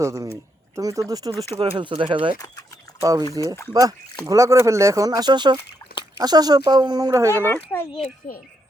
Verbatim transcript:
তুমি তুমি তো দুষ্টু দুষ্টু করে ফেলছো দেখা যায় পাও ভিজিয়ে। বাহ ঘোলা করে ফেললে এখন। আসো আসো আসো আসো পাও নোংরা হয়ে গেল।